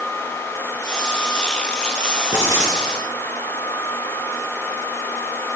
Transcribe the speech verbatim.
(no speech)